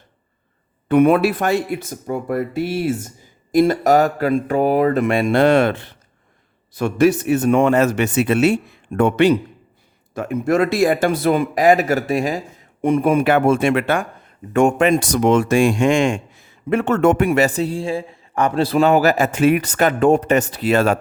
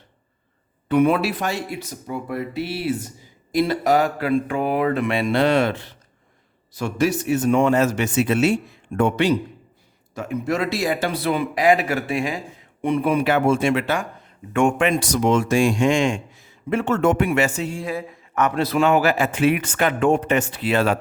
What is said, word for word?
to modify its properties in a controlled manner. So this is known as basically doping. तो impurity atoms जो हम add करते हैं उनको हम क्या बोलते हैं बेटा? डोपेंट्स बोलते हैं. बिल्कुल डोपिंग वैसे ही है. आपने सुना होगा एथलीट्स का डोप टेस्ट किया जाता है.